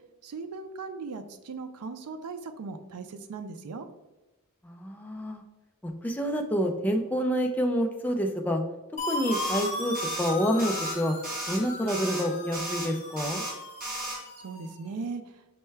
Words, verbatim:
水分管理や土の乾燥対策も大切なんですよ。ああ、屋上だと天候の影響も起きそうですが、特に台風とか大雨の時はどんなトラブルが起きやすいですか？そうですね。